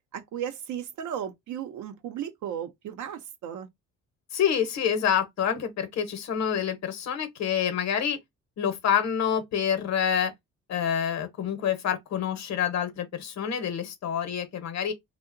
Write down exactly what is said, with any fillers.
A cui assistono più un pubblico più vasto. Sì, sì, esatto, anche perché ci sono delle persone che magari lo fanno per, ehm, comunque far conoscere ad altre persone delle storie che magari